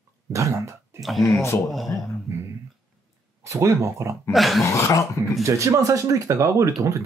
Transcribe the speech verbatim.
誰なんだっていう。うん、そうだね。うん、そこでもわからん。うん、わからん。じゃあ一番最初に出てきたガーゴイルって本当に